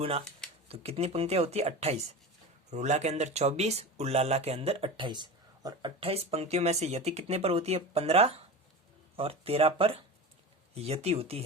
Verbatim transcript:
गुना, तो कितनी पंक्तियां होती है? अट्ठाईस। रूला के अंदर चौबीस, उल्लाला के अंदर अट्ठाईस, और अट्ठाईस पंक्तियों में से यति कितने पर होती है? पंद्रह, और तेरह पर यति होती है।